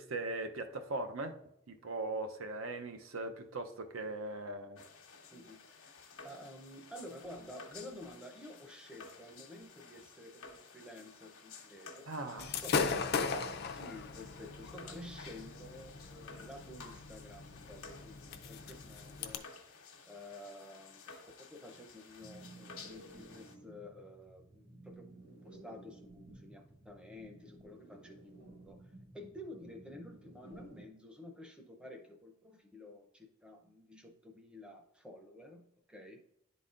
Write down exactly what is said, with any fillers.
queste piattaforme, tipo sia Enis piuttosto che... Um, allora, guarda, bella domanda. Io ho scelto al momento di essere freelancer e ah. sto crescendo lato Instagram, perché uh, sto proprio facendo il mio business uh, proprio postato su, sui miei appuntamenti, su quello che faccio in mondo, e devo dire che nell'ultimo anno e mezzo sono cresciuto parecchio col profilo, circa diciottomila follower, ok?